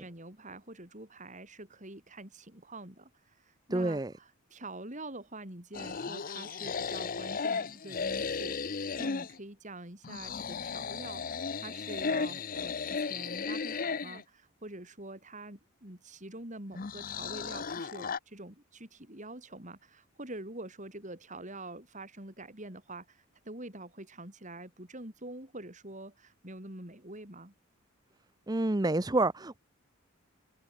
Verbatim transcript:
选牛排或者猪排是可以看情况的。那对，调料的话，你既然说它是比较关键的一个因素，那你可以讲一下这个调料，它是要呃提前搭配好吗？或者说它嗯其中的某个调味料它是有这种具体的要求吗？或者如果说这个调料发生了改变的话，它的味道会尝起来不正宗，或者说没有那么美味吗？嗯，没错儿。